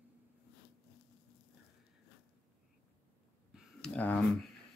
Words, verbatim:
Um,